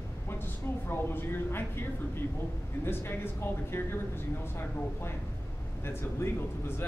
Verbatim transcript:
went to school for all those years. I care for people, and this guy gets called a caregiver because he knows how to grow a plant. That's illegal to possess.